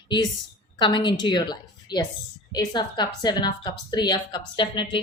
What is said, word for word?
is coming into your life. Yes, Ace of Cups, Seven of Cups, Three of Cups, definitely